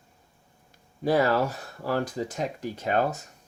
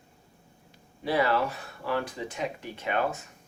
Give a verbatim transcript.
Now on to the tech decals.